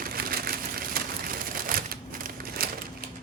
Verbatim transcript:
(no speech)